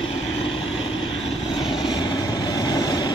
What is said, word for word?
(no speech)